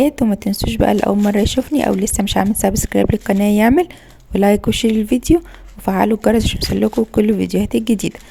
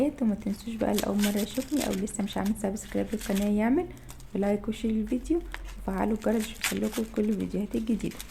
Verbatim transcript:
وما تنسوش بقى اللي اول مره يشوفني او لسه مش عامل سبسكرايب للقناه يعمل ولايك وشير الفيديو وفعلوا الجرس عشان يوصلكوا كل الفيديوهات الجديده.